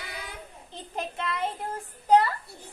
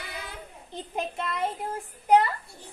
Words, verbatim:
इथे काय दुसतं?